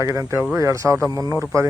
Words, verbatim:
ಆಗಿದೆ ಅಂತ ಹೇಳ್ಬೋದು. ಎರಡು ಸಾವಿರದ ಮುನ್ನೂರು ಪದಿ